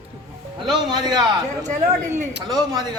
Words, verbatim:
Hello Madiga, hello Madiga.